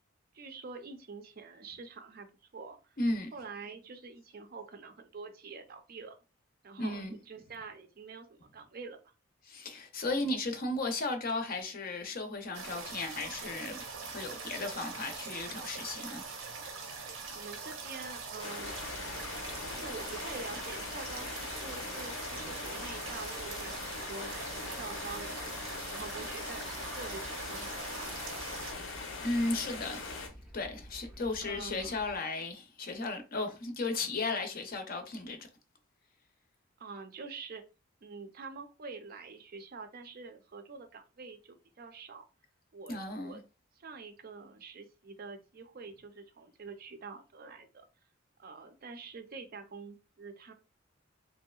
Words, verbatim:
据说疫情前市场还不错，嗯后来就是疫情后可能很多企业倒闭了，然后嗯，就现在已经没有什么岗位了吧。所以你是通过校招还是社会上招聘，还是会有别的方法去找实习呢？我们这边嗯，这个我不太了解，校招是是其实国内大陆应该很多还是校招，然后跟学校有合作这种方法。嗯，是的，对，是就是学嗯校来学校哦，就是企业来学校招聘这种。嗯，就是嗯，他们会来学校，但是合作的岗位就比较少。我嗯我上一个实习的机会就是从这个渠道得来的，呃，但是这家公司它